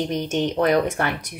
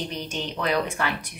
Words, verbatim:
C B D oil is going to